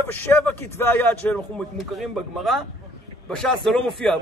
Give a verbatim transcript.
שבע כתבי היד שאנחנו מוכרים בגמרא, בש"ס זה לא מופיע.